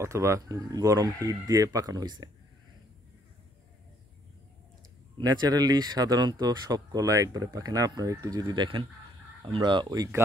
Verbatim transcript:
অথবা গরম হিট দিয়ে পাকানো হয়েছে। ন্যাচারালি সাধারণত সব কলা একবারে পাকে না। আপনারা একটু যদি দেখেন, আমরা ওই